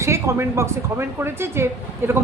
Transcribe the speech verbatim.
সে comment বক্সে comment করেছে যে এরকম